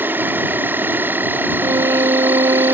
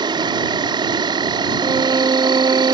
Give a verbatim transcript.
(no speech)